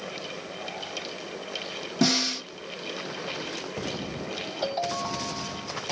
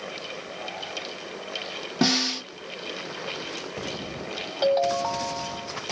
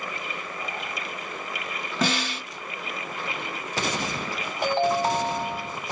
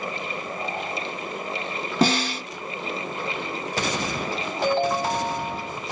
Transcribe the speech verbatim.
(no speech)